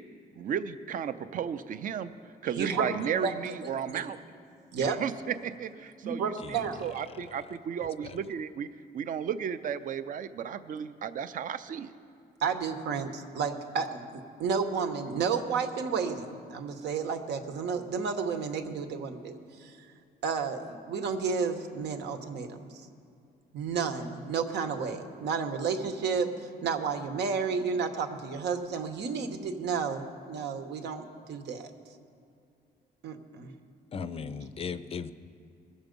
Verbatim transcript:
really kind of proposed to him because it's like marry me or I'm out. Yeah. You know what I'm saying? So you see, so I think I think we always look at it. We we don't look at it that way, right? But I really I, that's how I see it. I do, friends. Like I, no woman, no wife in waiting. I'm gonna say it like that because them, them other women, they can do what they want to do. Uh, we don't give men ultimatums. None. No kind of way. Not in a relationship. Not while you're married. You're not talking to your husband saying, "Well, you need to do." No, no, we don't do that. Mm-mm. I mean, if if